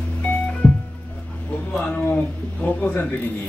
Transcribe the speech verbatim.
僕もあの高校生の時に